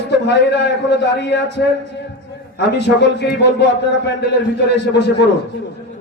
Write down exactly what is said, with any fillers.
ভাইরা এখনো দাঁড়িয়ে আছেন, আমি সকলকেই বলবো আপনারা প্যান্ডেলের ভিতরে এসে বসে পড়ুন।